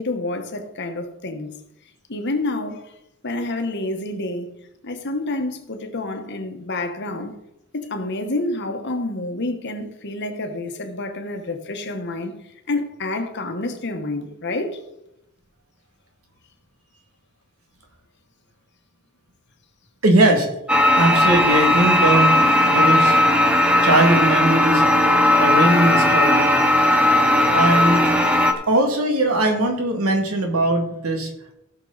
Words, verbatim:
to watch such kind of things. Even now, when I have a lazy day, I sometimes put it on in background. It's amazing how a movie can feel like a reset button and refresh your mind and add calmness to your mind, right? Yes, absolutely. I think uh, those childhood memories are really nostalgic. And also, you know, I want to mention about this